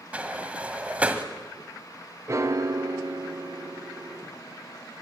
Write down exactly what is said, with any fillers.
(no speech)